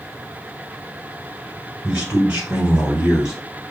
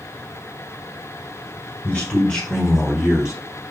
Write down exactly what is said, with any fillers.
These students training our years